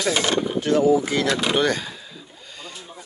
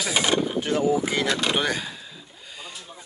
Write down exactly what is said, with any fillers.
こっちが大きいネットで